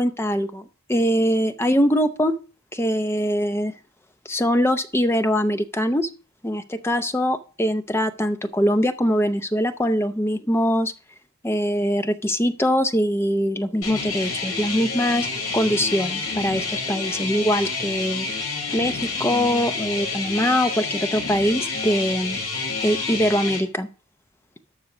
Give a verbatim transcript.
Cuenta algo. Eh, hay un grupo que son los iberoamericanos. En este caso entra tanto Colombia como Venezuela con los mismos eh, requisitos y los mismos derechos, las mismas condiciones para estos países, igual que México, eh, Panamá o cualquier otro país de, de Iberoamérica.